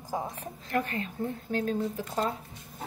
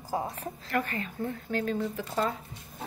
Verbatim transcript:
cloth. Okay, maybe move the cloth.